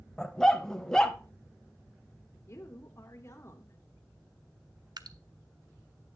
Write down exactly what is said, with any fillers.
You are young.